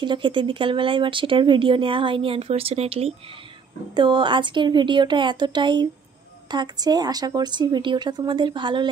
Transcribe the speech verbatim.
এসেছিল খেতে বিকালবেলায়, বাট সেটার ভিডিও নেওয়া হয়নি আনফর্চুনেটলি। তো আজকের ভিডিওটা এতটাই থাকছে, আশা করছি ভিডিওটা তোমাদের ভালো